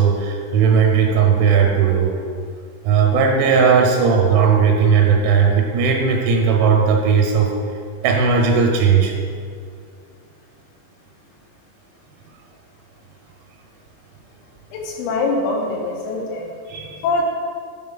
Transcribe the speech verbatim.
elementary compared to, uh, but they are so groundbreaking at the time. It made me think about the pace of technological change. It's mind boggling, isn't it? For